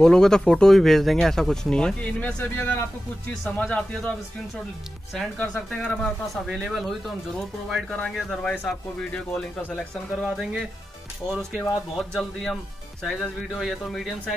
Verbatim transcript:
बोलोगे तो फोटो भी भेज देंगे, ऐसा कुछ नहीं है। इनमें से भी अगर आपको कुछ चीज समझ आती है तो आप स्क्रीनशॉट सेंड कर सकते हैं। अगर हमारे पास अवेलेबल हुई तो हम जरूर प्रोवाइड कराएंगे, अदरवाइज आपको वीडियो कॉलिंग पर सिलेक्शन करवा देंगे। और उसके बाद बहुत जल्दी हम साइज वीडियो, ये तो मीडियम साइज